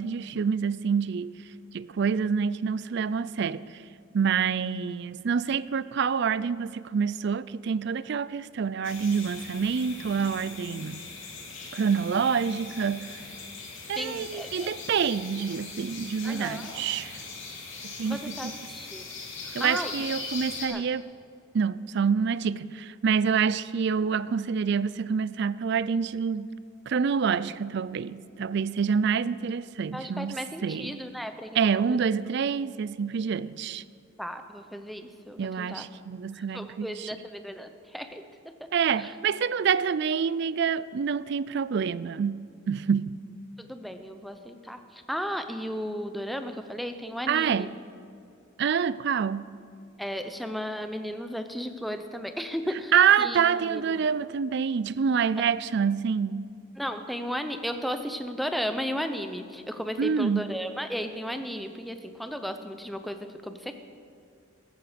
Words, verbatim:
de filmes, assim, de, de coisas, né, que não se levam a sério. Mas não sei por qual ordem você começou, que tem toda aquela questão, né? A ordem de lançamento, a ordem cronológica. Sim. É, e depende, assim, de verdade. Assim, você tá... Eu Ai, acho que eu começaria... Tá. Não, só uma dica. Mas eu acho que eu aconselharia você começar pela ordem de cronológica, talvez. Talvez seja mais interessante. Acho que faz mais sentido, né? Pra é, um, dois e três e assim por diante. Tá, eu vou fazer isso. Eu, eu acho que você vai curtir. Dessa vez vai dar certo. É, mas se não der também, nega, não tem problema. Tudo bem, eu vou aceitar. Ah, e o dorama que eu falei tem um anime. Ah, é? Ah, qual? É, chama Meninos Antes de Flores também. Ah, e... tá, tem o dorama também. Tipo um live action, assim. Não, tem um anime. Eu tô assistindo o dorama e o anime. Eu comecei hum. pelo dorama e aí tem o anime. Porque assim, quando eu gosto muito de uma coisa, eu fico obcecada.